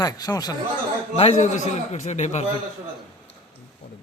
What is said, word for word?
থাক, সমস্যা নেই। ভাই যেহেতু সিলেক্ট করছে ওটাই পারফেক্ট।